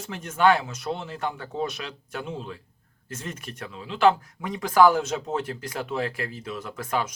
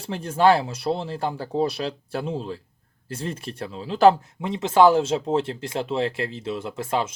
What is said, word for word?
ми дізнаємося, що вони там такого ще тягнули. І звідки тягнули. Ну там мені писали вже потім, після того, як я відео записав,